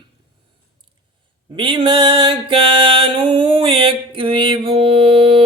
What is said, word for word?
بما كانوا يكذبون.